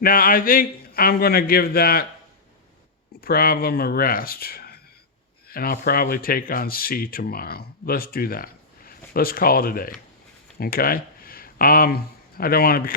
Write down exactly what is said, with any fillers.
Now, I think I'm going to give that problem a rest, and I'll probably take on C tomorrow. Let's do that. Let's call it a day, okay? Um, I don't want to be